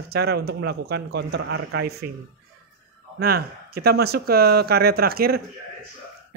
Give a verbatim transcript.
cara untuk melakukan counter archiving. Nah, kita masuk ke karya terakhir